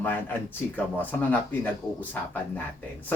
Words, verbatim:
man ang chika mo sa mga pinag-uusapan natin. So,